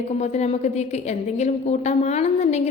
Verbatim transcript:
കേൾക്കുമ്പോൾ നമുക്ക് ഇതിക്ക് എന്തെങ്കിലും കൂട്ടാമാണെന്നുണ്ടെങ്കിൽ